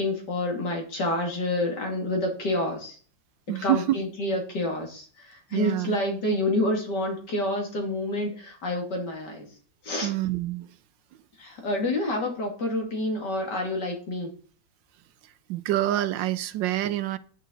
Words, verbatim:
for my charger and with a chaos. It completely a chaos. And it's Yeah. like the universe want chaos the moment I open my eyes. Mm. Uh, do you have a proper routine or are you like me? Girl, I swear, you know.